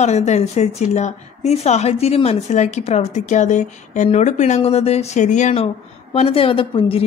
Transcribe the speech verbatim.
പറഞ്ഞതനുസരിച്ചില്ല. നീ സാഹചര്യം മനസ്സിലാക്കി പ്രവർത്തിക്കാതെ എന്നോട് പിണങ്ങുന്നത് ശരിയാണോ? വനദേവത പുഞ്ചിരി